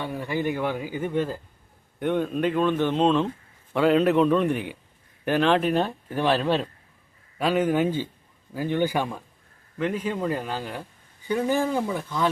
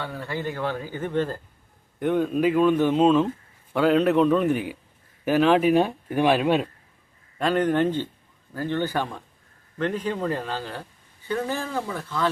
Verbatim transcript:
அந்த கையிலேக்கு பாருங்கள், இது விதை. இது இன்றைக்கு விழுந்தது மூணும் வர இன்றைக்கு கொண்டு விழுந்துருக்கு. இதை நாட்டினா இது மாதிரி வரும். ஆனால் இது நஞ்சு நஞ்சுள்ள சாமான். இப்போ என்ன செய்ய முடியாது, நாங்கள் சில நேரம் நம்மளோட கால்